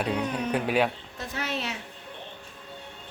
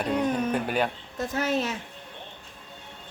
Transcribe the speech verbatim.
ถึงให้ขึ้นไปเรียกก็ใช่ไง